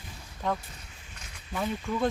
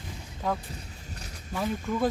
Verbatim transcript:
다 많이 굵어